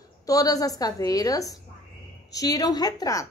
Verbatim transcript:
todas as caveiras, tira um retrato.